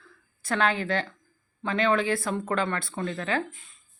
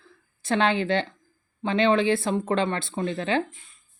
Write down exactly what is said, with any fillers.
ಚೆನ್ನಾಗಿದೆ. ಮನೆಯೊಳಗೆ ಸಂಪ್ ಕೂಡ ಮಾಡಿಸ್ಕೊಂಡಿದ್ದಾರೆ.